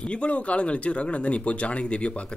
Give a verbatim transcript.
இவ்வளவு காலம் கழிச்சு ரகுநந்தன் இப்போ ஜானகி தேவியை பாக்குறாரு.